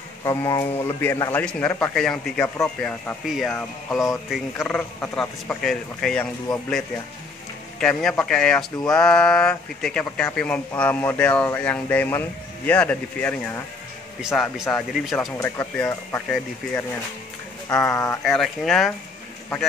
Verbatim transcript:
Kalau mau lebih enak lagi sebenarnya pakai yang tiga prop ya, tapi ya kalau tinker rata-rata pakai pakai yang dua blade ya. Camnya pakai E O S dua, V T X-nya pakai H P model yang Diamond. Dia ada D V R-nya. Bisa bisa jadi bisa langsung record ya pakai D V R-nya. Uh, R X-nya pakai